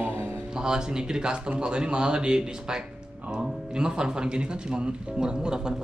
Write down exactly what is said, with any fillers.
Oh. Malah si Niki di custom, kalau ini malah di di spek. Oh. Ini mah fan-fan gini kan cuma murah-murah fan-fan.